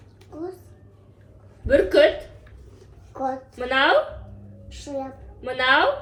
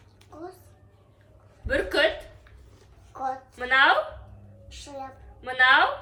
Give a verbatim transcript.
Kus. Burkut. Kot. Menau. Siap. Menau.